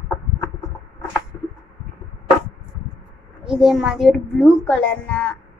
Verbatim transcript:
இதே மாதிரி ஒரு ப்ளூ கலர் நான்